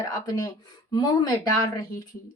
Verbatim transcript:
अपने मुंह में डाल रही थी।